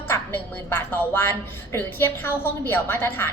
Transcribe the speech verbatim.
กับ หนึ่งหมื่น บาทต่อวันหรือเทียบเท่าห้องเดี่ยวมาตรฐาน